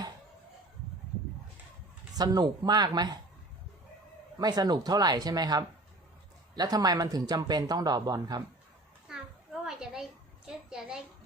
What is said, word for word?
สนุกมากไหมไม่สนุกเท่าไหร่ใช่ไหมครับแล้วทำไมมันถึงจำเป็นต้องเดาะบอลครับก็ว่าจะได้ก็จะได้